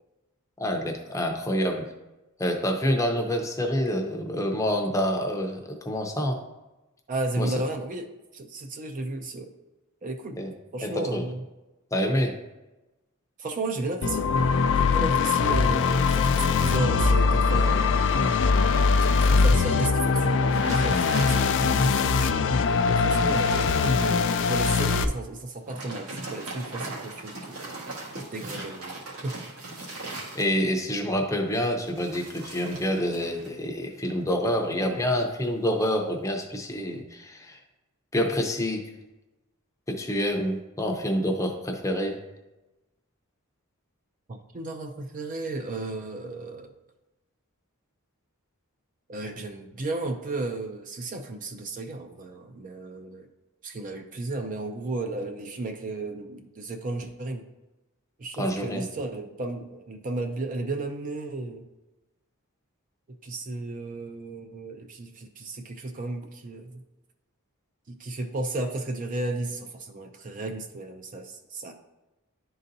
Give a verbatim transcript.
Ah, elle est incroyable. Euh, t'as vu la nouvelle série euh, euh, Moanda, euh, comment ça? Ah, The Comment ça Mandalorian, oui, c- cette série, je l'ai vue aussi, ouais. Elle est cool. Et et t'as Franchement, trouvé? euh, T'as aimé? franchement, ouais, j'ai bien apprécié. J'ai bien apprécié. Euh, ça fait dix épisodes, c'est pas très, euh, très fanservice qu'ils font dessus. Très fanservice qu'ils font dessus. Mais franchement, euh, pour les séries, ils s'en ils s'en sortent pas trop mal. C'est pour les films classiques que tu qui dégradent un peu. Et, et si je me rappelle bien, tu m'as dit que tu aimes bien les, les films d'horreur. Il y a bien un film d'horreur bien spécifique, bien précis que tu aimes, ton film d'horreur préféré. Mon film d'horreur préféré, euh, euh, j'aime bien un peu. Euh, c'est aussi un peu une pseudo-saga en vrai, hein, mais, euh, parce qu'il y en a eu plusieurs, mais en gros, la- les films avec les, de The Conjuring. Je trouve que Conjuring. l'histoire, elle est pas, m- elle est pas mal bien, elle est bien amenée. Et, et puis c'est euh, et puis, puis, puis c'est quelque chose quand même qui, euh, qui, qui fait penser à presque du réalisme, sans forcément être très réaliste, mais euh, ça, ça.